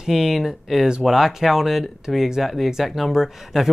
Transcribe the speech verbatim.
is what I counted to be exact, the exact number. Now, if you